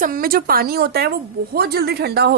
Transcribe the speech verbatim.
सब में जो पानी होता है वो बहुत जल्दी ठंडा हो